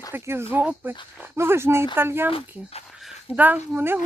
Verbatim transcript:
такі жопи. Ну ви ж не італьянки. Да, вони